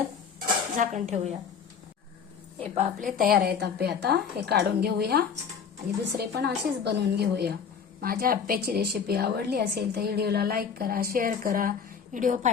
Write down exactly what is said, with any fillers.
झाकण ठेवूया. हे पहा आपले तयार आहेत आप्पे. आता हे काढून घेऊया आणि दुसरे पण असेच बनवून घेऊया. माझ्या आप्प्याची रेसिपी आवडली असेल तर व्हिडिओला लाईक करा, शेअर करा. व्हिडिओ